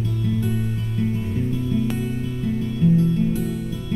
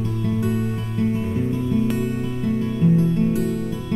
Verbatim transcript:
(no speech)